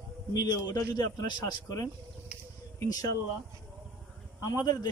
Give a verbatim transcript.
মিলে ওটা যদি আপনারা শ্বাস করেন ইনশাল্লাহ আমাদের